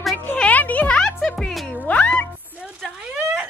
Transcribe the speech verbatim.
candy had to be. What? No diet?